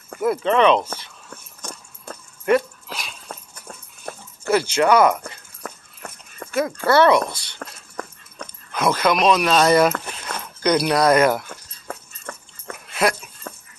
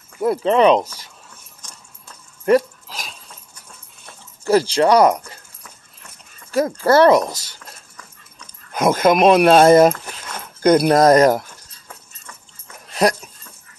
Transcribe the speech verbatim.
Good girls. Hit. Good job. Good girls. Oh, come on, Naya. Good, Naya.